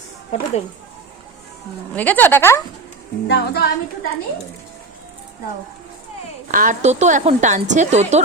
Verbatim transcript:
photo তুল রেখেছো টাকা দাও দাও আমি তো টানি দাও আর তোতো এখন টানছে তোতো